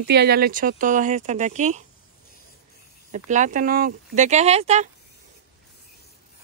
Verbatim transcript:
Mi tía ya le echó todas estas de aquí. El plátano. ¿De qué es esta?